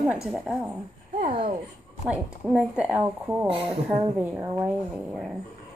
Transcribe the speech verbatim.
We went to the L. Oh. Like, make the L cool or curvy or wavy or...